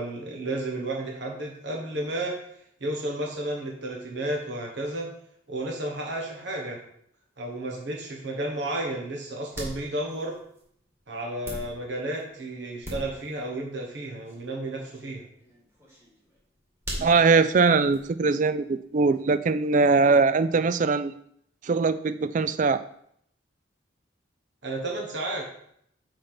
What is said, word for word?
لازم الواحد يحدد قبل ما يوصل مثلا للتلاتينات وهكذا، هو لسه ما حققش حاجة أو ما ثبتش في مجال معين، لسه أصلا بيدور على مجالات يشتغل فيها أو يبدأ فيها أو ينمي نفسه فيها. اه هي فعلا الفكرة زي ما بتقول، لكن آه انت مثلا شغلك بيبقى كم ساعة؟ أنا تمن ساعات.